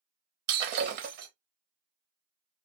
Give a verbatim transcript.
(no speech)